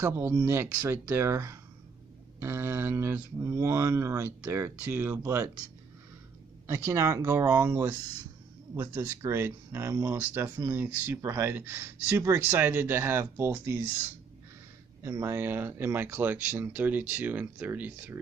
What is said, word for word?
couple nicks right there, and there's one right there too, but I cannot go wrong with with this grade. I'm most definitely super high, super excited to have both these in my uh, in my collection, thirty-two and thirty-three.